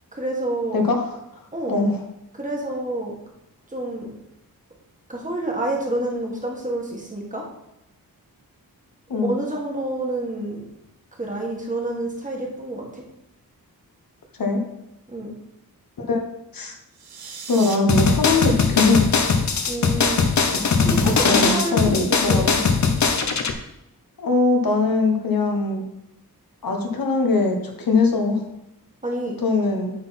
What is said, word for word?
그래서 내가? 어 어. 그래서 좀 그러니까 허리를 아예 드러내는 건 부담스러울 수 있으니까 어느 응. 정도는 그 라인이 드러나는 스타일이 예쁜 것 같아. 그래. 응. 근데 몰라 나는 사람들이 괜히 음, 그런 스타일이 있더라고. 어 나는 그냥 아주 편한 게 좋긴 해서 아니, 너는